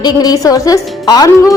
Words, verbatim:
resources, ongoing